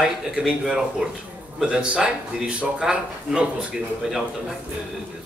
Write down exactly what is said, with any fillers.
Sai a caminho do aeroporto. O comandante sai, dirige-se ao carro, não conseguiram apanhá-lo também.